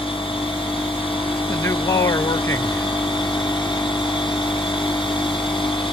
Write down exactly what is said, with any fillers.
The new blower working.